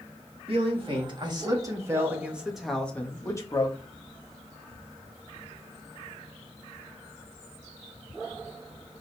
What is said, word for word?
Feeling faint, I slipped and fell against the talisman, which broke.